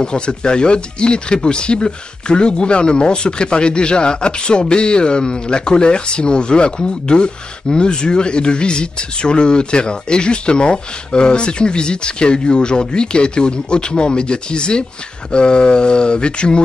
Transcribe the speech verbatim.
Donc en cette période, il est très possible que le gouvernement se préparait déjà à absorber euh, la colère, si l'on veut, à coup de mesures et de visites sur le terrain. Et justement, euh, mmh. c'est une visite qui a eu lieu aujourd'hui, qui a été hautement médiatisée, euh, vêtue